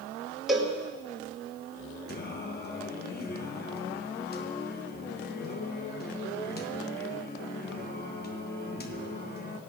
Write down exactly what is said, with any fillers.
(no speech)